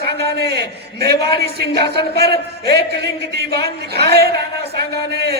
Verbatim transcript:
सांगा ने मेवाड़ी सिंहासन पर एक लिंग दीवान लिखा है राणा सांगा ने।